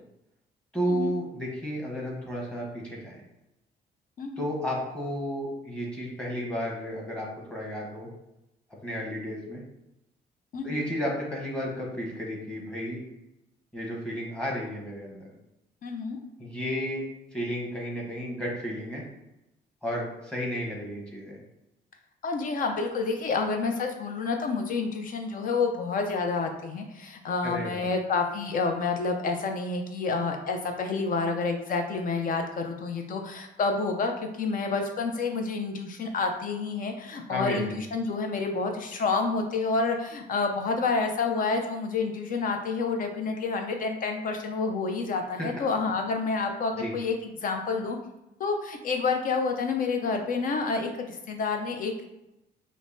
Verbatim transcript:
तो देखिए अगर हम थोड़ा-सा पीछे जाएँ, हुँ, हुँ। तो आपको ये चीज़ पहली बार अगर आपको थोड़ा याद हो अपने अर्ली डेज़ में, हुँ, तो ये हुँ। चीज़ आपने पहली बार कब फ़ील करी कि भई ये जो फ़ीलिंग आ रही है मेरे अंदर, हुँ, हुँ। ये फ़ीलिंग कहीं न कहीं गट फ़ीलिंग है और सही नहीं लग रही हैं चीज़ें? अ, जी हाँ, बिल्कुल देखिए अगर मैं सच बोलूँ ना तो मुझे इंट्यूशन जो है वो बहुत ज़्यादा आते हैं। अ, अरे वाह! मैं काफ़ी अ, मतलब ऐसा नहीं है कि अ, ऐसा पहली बार अगर एग्ज़ैक्टली मैं याद करूँ तो ये तो कब होगा क्योंकि मैं बचपन से ही मुझे इंट्यूशन आते ही हैं और अमेज़िंग। इंट्यूशन जो है मेरे बहुत स्ट्रॉन्ग होते हैं और अ, बहुत बार ऐसा हुआ है जो मुझे इंट्यूशन आते हैं वो definitely hundred and ten percent वो हो ही जाता है। तो हाँ, अगर मैं आपको अगर जी, कोई एक एग्ज़ाम्पल दूँ, तो एक बार क्या हुआ था ना मेरे घर पे ना अ, एक रिश्तेदार ने एक